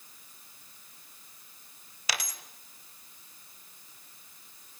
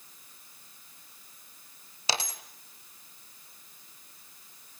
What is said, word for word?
(no speech)